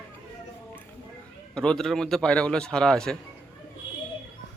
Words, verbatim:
রোদ্রের মধ্যে পায়রাগুলো ছাড়া আছে।